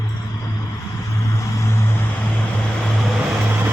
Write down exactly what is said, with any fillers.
(no speech)